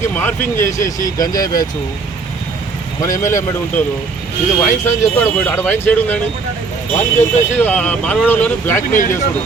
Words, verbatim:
Morphing చేసేసి గంజాయి batch మన ఎమ్మెల్యే అమ్మడి ఉంటారు. ఇది వైన్స్ అని చెప్పాడు పోయాడు. ఆడ వైన్స్ ఏడు ఉందండి. వైన్స్ చెప్పేసి మార్వాడలోనే బ్లాక్ మెయిల్ చేస్తాడు.